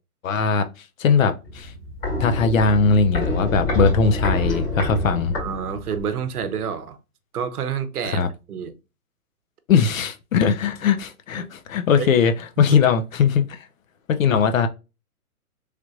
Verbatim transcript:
ว่า เช่น แบบ ทาทายัง อะไรอย่างเงี้ย หรือว่าแบบเบิร์ด ธงชัย ก็ค่อยฟัง อ๋อ โอเค เบิร์ด ธงชัยด้วยเหรอ? ก็ค่อนข้างแก่ครนับ ะพี่ โอเค เมื่อกี้เรา เมื่อกี้น้องว่าจะ